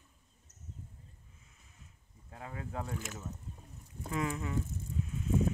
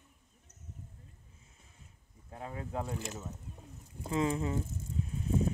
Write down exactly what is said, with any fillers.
তারা হয়ে জালে লেন ভাই হুম হুম